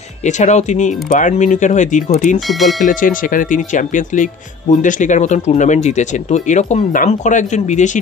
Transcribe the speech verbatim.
এছাড়াও তিনি বায়ার্ন মিউনিখের হয়ে দীর্ঘদিন ফুটবল খেলেছেন, সেখানে তিনি চ্যাম্পিয়ন্স লিগ, বুন্দেশলিগার মতন টুর্নামেন্ট জিতেছেন। তো এরকম নাম করা একজন বিদেশি